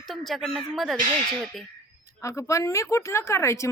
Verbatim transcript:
तुमच्याकडनंच मदत घ्यायची होती. अगं पण मी कुठनं करायची